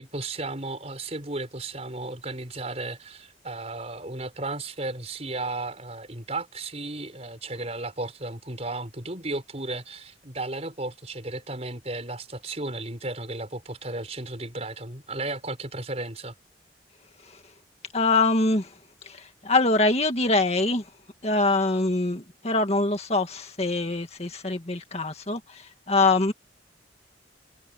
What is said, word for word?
Possiamo, eh, se vuole, possiamo organizzare eh, una transfer sia eh, in taxi, eh, cioè che la, la porta da un punto A a un punto B, oppure dall'aeroporto c'è direttamente la stazione all'interno che la può portare al centro di Brighton. A lei ha qualche preferenza? Ehm, allora io direi, ehm, però non lo so se, se sarebbe il caso, ehm,